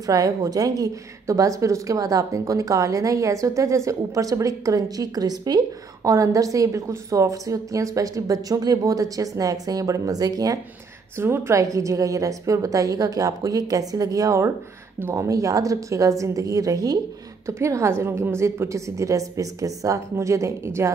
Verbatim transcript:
Fry हो जाएंगी तो बस फिर उसके बाद आपने इनको निकाल लेना। ये ऐसे होता है जैसे ऊपर से बड़ी क्रंची क्रिस्पी और अंदर से ये बिल्कुल सॉफ्ट सी होती हैं। स्पेशली बच्चों के लिए बहुत अच्छे स्नैक्स हैं, ये बड़े मज़े के हैं। ज़रूर ट्राई कीजिएगा ये रेसिपी और बताइएगा कि आपको ये कैसी लगी है। और दुआओं में याद रखिएगा, ज़िंदगी रही तो फिर हाजिर होंगी मज़ीद पुठी सीधी रेसिपीज़ के साथ। मुझे दें इजाज़त।